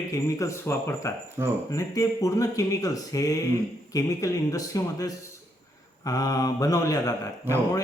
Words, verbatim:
Chemicals वापरतात आणि ते पूर्ण केमिकल्स हे केमिकल इंडस्ट्रीमध्येच बनवल्या जातात. त्यामुळे